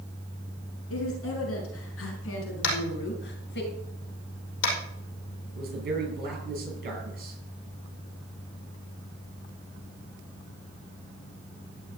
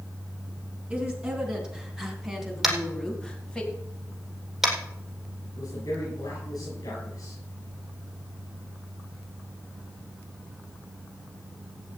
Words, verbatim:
It is evident, panted the Boolooroo. Fate was the very blackness of darkness.